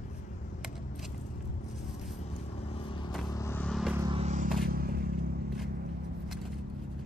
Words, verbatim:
(no speech)